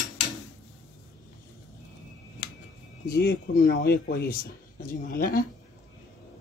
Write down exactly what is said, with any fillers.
دي تكون من نوعية كويسة. ادي معلقة